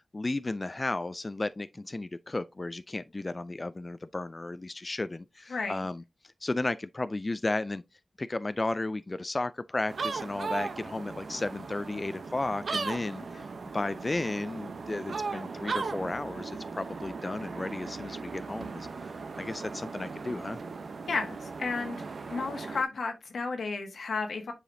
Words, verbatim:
leaving the house and letting it continue to cook, whereas you can't do that on the oven or the burner, or at least you shouldn't. Right. Um, so then I could probably use that and then pick up my daughter. We can go to soccer practice and all that. Get home at like seven thirty, eight o'clock, and then by then th- it's been three to four hours. It's probably done and ready as soon as we get home. Is I guess that's something I could do, huh? Yes, and most crock pots nowadays have a fu-